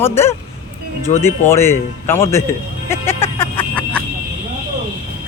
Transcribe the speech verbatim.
কামড় দে যদি পড়ে, কামড় দে।